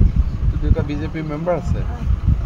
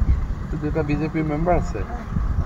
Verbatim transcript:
দুটা BJP member আছে।